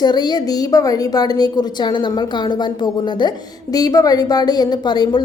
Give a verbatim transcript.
ചെറിയ ദീപ വഴിപാടിനെ കുറിച്ചാണ് നമ്മൾ കാണുവാൻ പോകുന്നത്. ദീപ വഴിപാട് എന്ന് പറയുമ്പോൾ